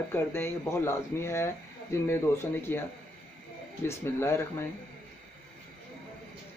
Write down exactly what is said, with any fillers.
कर दें, ये बहुत लाजमी है जिन मेरे दोस्तों ने किया। बिस्मिल्लाहिर्रहमानिर्रहीम।